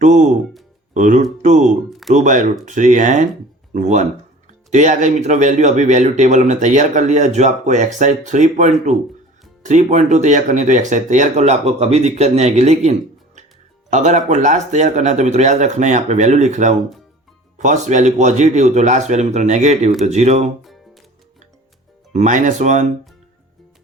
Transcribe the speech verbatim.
To root two two by root three and one. तो ये आ गई मित्रों वैल्यू। अभी वैल्यू टेबल हमने तैयार कर लिया। जो आपको exercise three point two three point two तैयार करनी है तो एक्सरसाइज तैयार कर लो, आपको कभी दिक्कत नहीं आएगी। लेकिन अगर आपको लास्ट तैयार करना है तो मित्रों याद रखना है, यहाँ पे वैल्यू लिख रहा हूँ। फर्स्ट वैल्यू पॉजिटिव तो लास्ट वैल्यू मित्रों नेगेटिव, तो जीरो माइनस वन